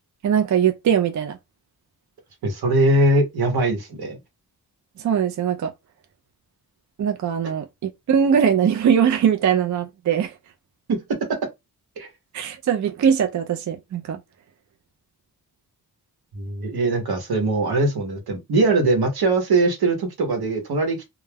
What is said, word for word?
え、なんか言ってよみたいな。確かにそれ、やばいですね。そうなんですよ。なんか、なんかあの、いっぷんぐらい何も言わないみたいなのあって、ちょっとびっくりしちゃって私。なんか、えー、なんかそれもうあれですもんね。だってリアルで待ち合わせしてる時とかで隣